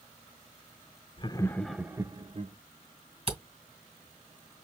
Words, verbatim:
(no speech)